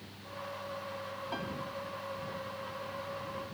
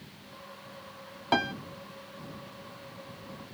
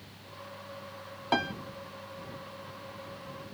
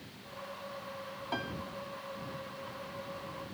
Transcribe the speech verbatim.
(no speech)